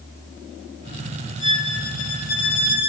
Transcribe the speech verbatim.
(no speech)